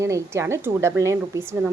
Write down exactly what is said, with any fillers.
Eight ആണ്. To double nine റുപ്പീസിന്